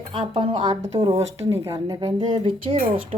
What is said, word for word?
ਆਪਾਂ ਨੂੰ ਅੱਡ ਤੋਂ ਰੋਸਟ ਨਹੀਂ ਕਰਨੇ ਪੈਂਦੇ, ਵਿੱਚੇ ਰੋਸਟ